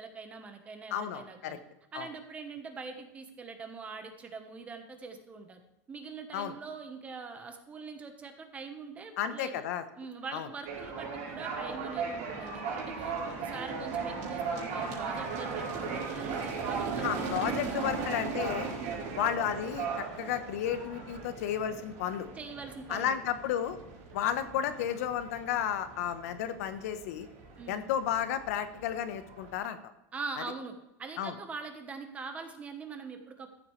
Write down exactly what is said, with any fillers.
పిల్లలకైనా, మనకైనా అవునవును. ఎవరికైనా కానీ. కరెక్ట్. అవును. అలాంటప్పుడేంటంటే బయటికి తీసుకెళ్ళటము, ఆడించడము ఇదంతా చేస్తూ ఉంటారు. మిగిలిన అవును. టైంలో ఇంకా స్కూలు నుంచొచ్చాక టైముంటే అంతే పిల్లలు కదా! హ్మ్. వాళ్ళకి అవును. వర్కులను బట్టి కూడా టైమనేది ఉంటుందండి. ఎందుకంటే ఒకసారి కొంచెం ఎక్కువేస్తూ ఉంటారు. ప్రాజెక్ట్‌లని పెట్టుకుంటే పిల్లలకి ఆ! ప్రాజెక్ట్‌లనేవి ప్రాజెక్ట్ వర్కులంటే, వాళ్ళు అది చక్కగా క్రియేటివిటీతో చేయవలసిన పనులు. చేయవలసిన పనులు. అలాంటప్పుడు వాళ్ళకి కూడా తేజోవంతంగా ఆ మెదడు పనిచేసి, హ్మ్. ఎంతో బాగా ప్రాక్టికల్‌గా నేర్చుకుంటారంటావు. ఆ! అది. అవును. అదే అవును. కాక వాళ్ళకి దానికి కావాల్సినయన్నీ మనం ఎప్పటికప్పుడు